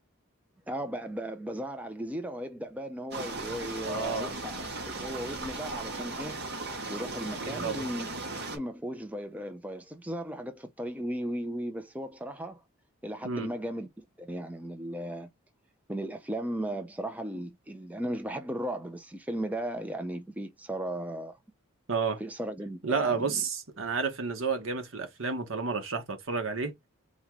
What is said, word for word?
اه بقى بقى بظهر على الجزيره، وهيبدا بقى ان هو ي- ي- اه يلحق هو وابنه بقى، علشان ايه؟ يروح المكان بالظبط. اللي ما فيهوش فير- الفيروس. بتظهر له حاجات في الطريق وي وي وي بس هو بصراحه الى حد ما امم. جامد جدا يعني. من ال من الافلام بصراحه اللي انا مش بحب الرعب، بس الفيلم ده يعني فيه اثاره، اه. فيه اثاره جامده لا يعني. بص، انا عارف ان ذوقك جامد في الافلام، وطالما رشحته هتفرج عليه.